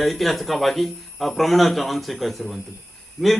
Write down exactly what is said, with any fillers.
ಐತಿಹಾಸಿಕವಾಗಿ ಪ್ರಮಾಣ ವಿಚಾರವನ್ನು ಸ್ವೀಕರಿಸಿರುವಂಥದ್ದು.